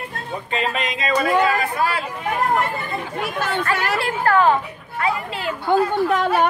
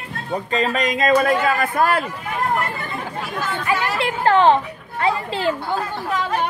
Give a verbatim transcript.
Huwag kayong maingay, wala yung kakasal. Anong team to? Anong team? Hong Kong Dalo.